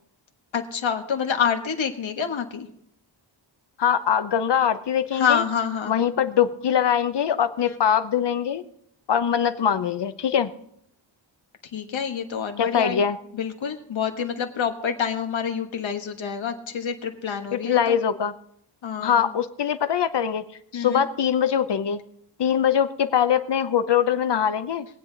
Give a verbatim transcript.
अच्छा, तो मतलब आरती देखनी है क्या वहां की? हाँ, आ, गंगा आरती देखेंगे। हाँ हाँ हाँ। वहीं पर डुबकी लगाएंगे और अपने पाप धुलेंगे और मन्नत मांगेंगे, ठीक है। ठीक है, ये तो और कैसा बढ़िया है। आइडिया है? बिल्कुल, बहुत ही मतलब प्रॉपर टाइम हमारा यूटिलाइज हो जाएगा, अच्छे से ट्रिप प्लान हो रही है ये तो। यूटिलाइज होगा। हाँ, हाँ। उसके लिए पता है क्या करेंगे? सुबह हम्म। तीन बजे उठेंगे। तीन बजे उठ के पहले अपने होटल होटल में नहा लेंगे।